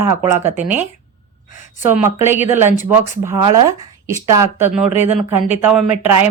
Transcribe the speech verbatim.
ಹಾಕೊಳಕತ್ತೀನಿ. So ಮಕ್ಕಳಿಗೆ ಇದು lunch box ಭಾಳ ಇಷ್ಟ ಆಗ್ತದೆ ನೋಡ್ರಿ. ಇದನ್ನು ಖಂಡಿತ ಒಮ್ಮೆ ಟ್ರೈ